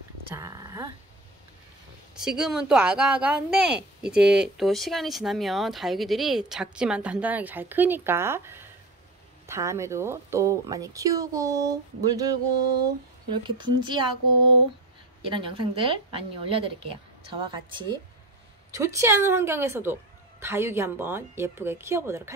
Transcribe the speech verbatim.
자, 지금은 또 아가아가한데 이제 또 시간이 지나면 다육이들이 작지만 단단하게 잘 크니까 다음에도 또 많이 키우고 물들고 이렇게 분지하고 이런 영상들 많이 올려드릴게요. 저와 같이 좋지 않은 환경에서도 다육이 한번 예쁘게 키워보도록 할게요.